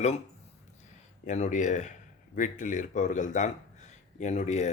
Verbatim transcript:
என்னுடைய வீட்டில் இருப்பவர்கள்தான் என்னுடைய